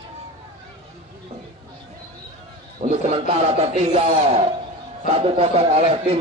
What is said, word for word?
Untuk sementara tertinggal satu kosong oleh tim